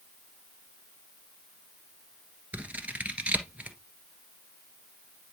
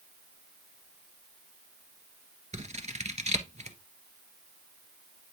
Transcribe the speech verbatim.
(no speech)